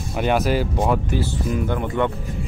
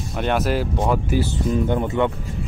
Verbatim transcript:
और यहाँ से बहुत ही सुंदर मतलब